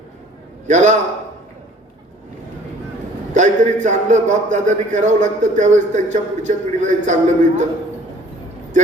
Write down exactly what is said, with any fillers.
याला काहीतरी चांगलं बाप दादांनी करावं लागतं, त्यावेळेस त्यांच्या पुढच्या पिढीला चांगलं मिळतं.